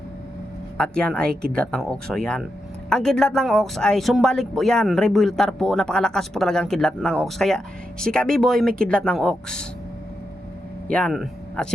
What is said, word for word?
At yan ay kidlat ng ox. So yan. Ang kidlat ng ox ay sumbalik po yan. Rebuiltar po. Napakalakas po talagang kidlat ng ox. Kaya si Kabiboy may kidlat ng ox. Yan.